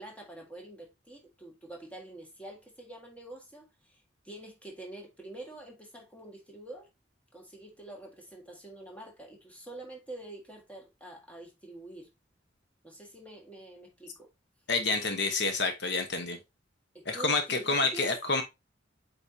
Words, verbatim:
plata para poder invertir, tu, tu capital inicial que se llama el negocio, tienes que tener, primero empezar como un distribuidor, conseguirte la representación de una marca y tú solamente dedicarte a, a, a distribuir. No sé si me, me, me explico. Eh, ya entendí, sí, exacto, ya entendí. Entonces, es como el que, como el que, es como